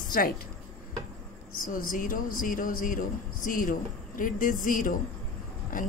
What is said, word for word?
right? So zero, zero, zero, zero. Read this zero and